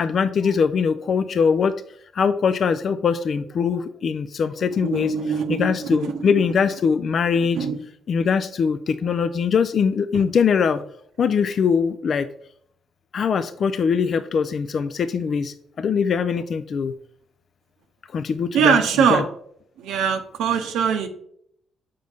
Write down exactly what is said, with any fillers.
advantages of you know culture, what how culture has helped us to improve in some certain ways in regards to maybe in regards to marriage, in regards to technology, just in in general. What do you feel like? How has culture really helped us in some certain ways? I don't know if you have anything to contribute to Yeah, that regard. sure. Yeah, culture